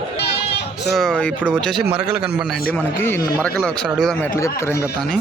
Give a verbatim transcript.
So ఇప్పుడు వచ్చేసి మరకలు కనపడినాయండి మనకి. మరకలు ఒకసారి అడుగుదాం ఎట్లా చెప్తారు ఏం కదా అని.